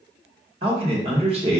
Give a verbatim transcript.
How can it understate